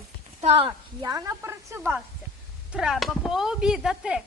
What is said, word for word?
Так, я напрацювався. Треба пообідати.